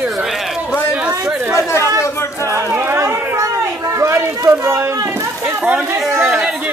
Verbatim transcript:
Right in front, Ryan. Right in front, Ryan.